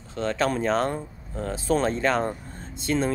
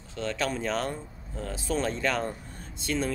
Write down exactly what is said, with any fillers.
和丈母娘呃送了一辆新能源